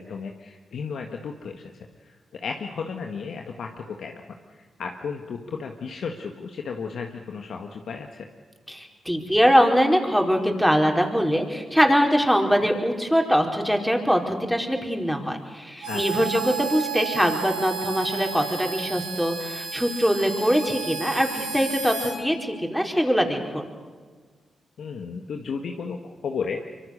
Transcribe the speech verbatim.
মাধ্যমে ভিন্ন একটা তথ্য এসেছে। তো একই ঘটনা নিয়ে এত পার্থক্য কেন হয়? আর কোন তথ্যটা বিশ্বাসযোগ্য সেটা বোঝার কি কোনো সহজ উপায় আছে? টিভি আর অনলাইনে খবর কিন্তু আলাদা হলে সাধারণত সংবাদের উৎস আর তথ্য যাচাইয়ের পদ্ধতিটা আসলে ভিন্ন হয়। আচ্ছা। নির্ভরযোগ্যতা বুঝতে সংবাদ মাধ্যম আসলে কতটা বিশ্বস্ত, সূত্র উল্লেখ করেছে কিনা আর বিস্তারিত তথ্য দিয়েছে কিনা সেগুলো দেখুন। হুম, তো যদি কোনো খবরে